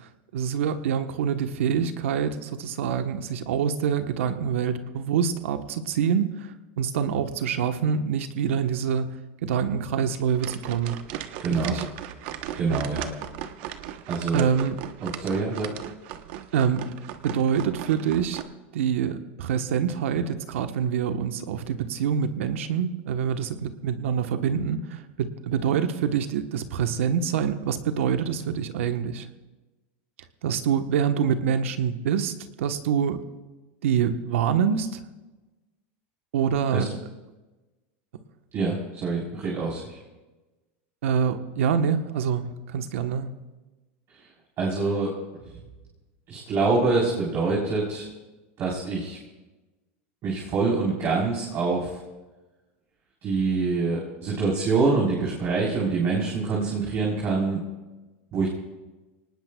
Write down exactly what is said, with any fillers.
Es ist ja ja im Grunde die Fähigkeit, sozusagen sich aus der Gedankenwelt bewusst abzuziehen und es dann auch zu schaffen, nicht wieder in diese Gedankenkreisläufe zu kommen, finde Genau, ich. genau, ja. Also Ähm, okay, ja, sag. ähm, Bedeutet für dich die Präsentheit, jetzt gerade wenn wir uns auf die Beziehung mit Menschen äh, wenn wir das jetzt mit miteinander verbinden, bet bedeutet für dich die das Präsentsein was bedeutet es für dich eigentlich? Dass du, während du mit Menschen bist, dass du die wahrnimmst oder Es ja, sorry, red aus. Ich äh, ja, ne, also kannst gerne. Also, ich glaube, es bedeutet, dass ich mich voll und ganz auf die Situation und die Gespräche und die Menschen konzentrieren kann, wo ich